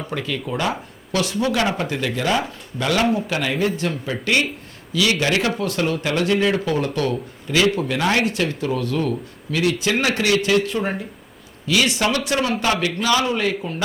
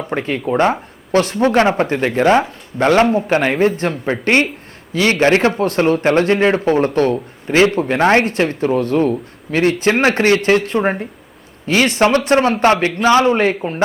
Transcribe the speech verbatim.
అప్పటికీ కూడా పసుపు గణపతి దగ్గర బెల్లం ముక్క నైవేద్యం పెట్టి ఈ గరిక పూసలు తెల్లజిల్లేడు పువ్వులతో రేపు వినాయక చవితి రోజు మీరు ఈ చిన్న క్రియ చేసి చూడండి. ఈ సంవత్సరం అంతా విఘ్నాలు లేకుండా